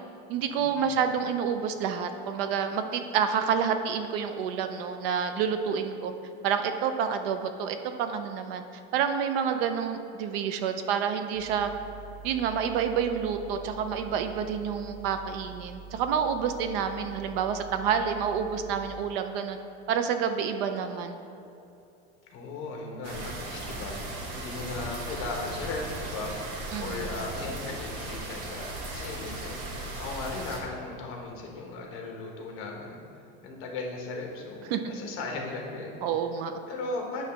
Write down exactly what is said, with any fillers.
Hindi ko masyadong inuubos lahat. Kumbaga magti ah, kakalahatiin ko yung ulam 'no, na lulutuin ko. Parang ito pang adobo 'to, ito pang ano naman. Parang may mga gano'ng divisions para hindi siya yun nga, maiba-iba yung luto tsaka maiba-iba din yung kakainin. Tsaka mauubos din namin halimbawa sa tanghali mauubos namin yung ulam gano'n. Para sa gabi iba naman. Oo, ayun nga, eh, at least 'di ba, hindi mo na kailangan i-ref 'di ba, or, Mm. ah, mainit, ipitan sa sa init, eh. Ako nga rin nakakalimutan ko minsan yung, ah, naluluto namin, ang tagal na sa ref so nasasayang lang din. Oo nga. Pero paano